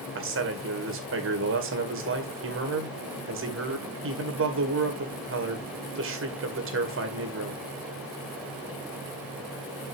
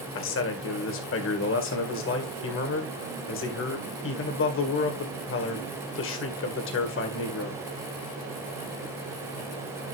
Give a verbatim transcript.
I said I'd do this figure, the lesson of his life, he murmured, as he heard, even above the whir of the propeller, the shriek of the terrified Negro.